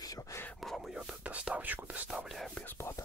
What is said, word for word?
Все, мы вам ее доставочку доставляем бесплатно.